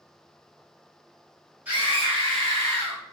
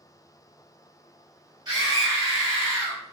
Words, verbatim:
(no speech)